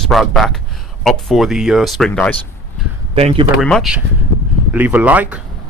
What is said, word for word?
sprout back up for the uh, spring, guys. Thank you very much. Leave a like,